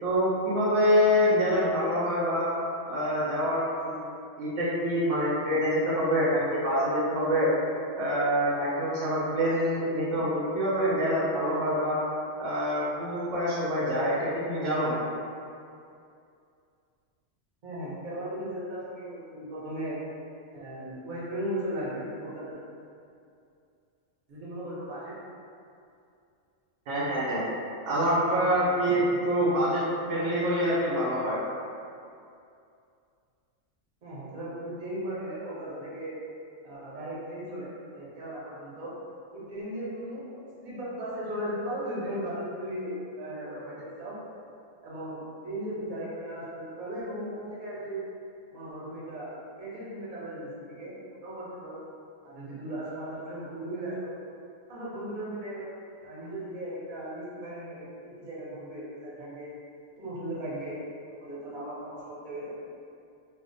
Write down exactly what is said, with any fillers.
তো কিভাবে গেলে ভালো হয়, বা আহ, যাওয়ার উম, ইটা কি, মানে ট্রেনে যেতে হবে নাকি বাসে যেতে হবে, আহ, নাকি হচ্ছে আমার প্লেন নিতে হবে? কিভাবে গেলে ভালো হয়, বা আহ, কোন উপায়ে সবাই যায়, এটা কি তুমি জানো? হ্যাঁ, কেরালাতে যেতে আসলে তুমি প্রথমে আহ, ওয়েস্ট বেঙ্গল চলে আসবে কলকাতা থেকে। যদি মনে করো একটু বাজেট। হ্যাঁ, হ্যাঁ, হ্যাঁ, আমারটা আর কি একটু বাজেট ফ্রেন্ডলি হলে আর কি ভালো হয়। হ্যাঁ, তাহলে তুমি ট্রেন করে নিলে কলকাতা থেকে ডাইরেক্ট ট্রেন চলে আহ, কেরালা পর্যন্ত। তুমি ট্রেন দিয়ে তুমি স্লিপার ক্লাসে চলে যেতে পারো যদি ট্রেনের বাজেট তুমি আহ, বাঁচাতে চাও। এবং ট্রেন দিয়ে তুমি ডাইরেক্ট কেরালা চলে যেতে পারবে, এবং ওখান থেকে যদি মনে করো তুমি এটা হেঁটে তুমি ট্রাভেল এজেন্সি থেকে ওটাও করতে পারো। আর যদি দূরে আসো মানে তার সব বন্ধু মিলে আসো, তাহলে বন্ধুরা মিলে আহ, নিজে থেকে একটা লিস্ট বানিয়ে নিবে কি কি জায়গা ঘুরবে, কোথায় থাকবে, কোন হোটেলে থাকবে, তারপরে তো নামার খাওয়ার সব দেবে তারা।